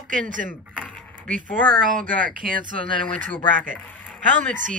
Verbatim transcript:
and before it all got canceled and then it went to a bracket. Helmet season.